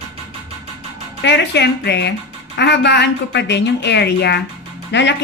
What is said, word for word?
Pero syempre, hahabaan ko pa din yung area. Lalaki